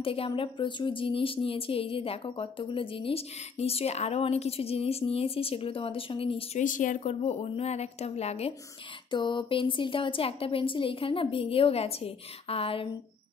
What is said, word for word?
থেকে আমরা প্রচুর জিনিস নিয়েছি। এই যে দেখো কতগুলো জিনিস, নিশ্চয়ই আরও অনেক কিছু জিনিস নিয়েছি, সেগুলো তোমাদের সঙ্গে নিশ্চয়ই শেয়ার করব অন্য আর একটা ব্লগে। তো পেন্সিলটা হচ্ছে একটা পেন্সিল এইখানে না ভেঙেও গেছে, আর